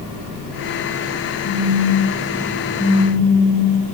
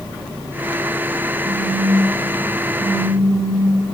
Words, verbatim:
(no speech)